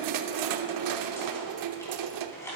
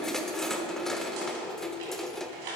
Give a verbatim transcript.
(no speech)